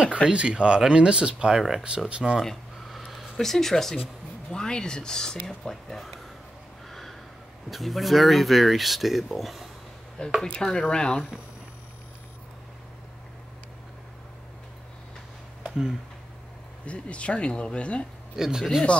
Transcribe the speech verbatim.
Not crazy hot. I mean, this is Pyrex, so it's not. Yeah. But it's interesting. Why does it stay up like that? It's Anybody very, very stable. If we turn it around. Hmm. Is it, it's turning a little bit, isn't it? It's, it it's is. Fine.